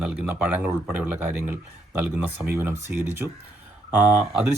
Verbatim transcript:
നൽകുന്ന പഴങ്ങൾ ഉൾപ്പെടെയുള്ള കാര്യങ്ങൾ നൽകുന്ന സമീപനം സ്വീകരിച്ചു. അതിന്